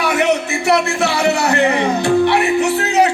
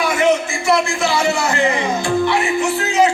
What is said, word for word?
तिचा तिचा आलेला आहे आणि दुसरी गोष्ट